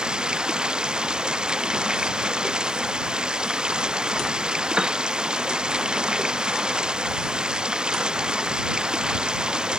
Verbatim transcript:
(no speech)